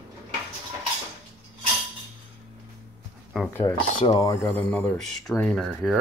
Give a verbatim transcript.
Okay, so I got another strainer here.